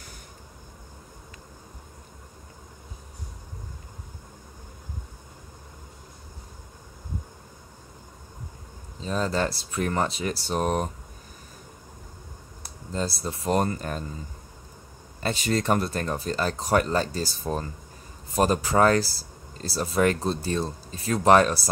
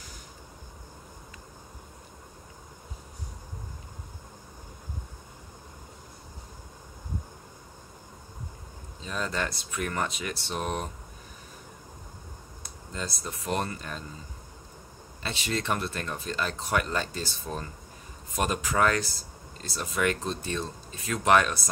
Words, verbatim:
Yeah, that's pretty much it. So there's the phone, and actually come to think of it, I quite like this phone. For the price, it's a very good deal. If you buy a